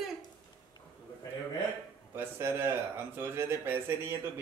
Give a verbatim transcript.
खड़े हो गए? बस सर, हम सोच रहे थे पैसे नहीं है तो